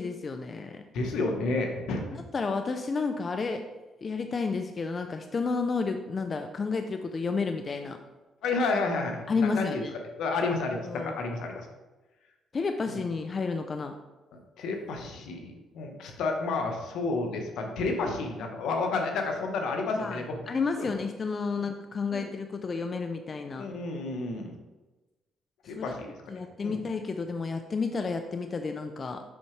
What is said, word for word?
ですよね。ですよね。だったら私なんかあれやりたいんですけど、なんか人の能力、なんだ、考えてること読めるみたいな、はいはいはいはい。ありな、ますよね。なんていうんですかね。ありますあります。だからありますあります。テレパシーうん。に入るのかな。テレパシー、うん、伝まあそうですか。テレパシーなんかわ、わかんない。なんかそんなのありますよね。僕、ありますよね。うん。人のなんか考えてることが読めるみたいうんうんな。うんうん。テレパそれちょっとやっシーですかね。てみたうん。いけど、でもやってみたらやってみたでなんか、